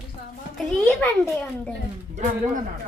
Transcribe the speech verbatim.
Three വണ്ടി ഉണ്ട്.